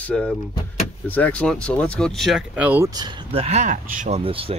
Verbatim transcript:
Um, it's excellent. So let's go check out the hatch on this thing.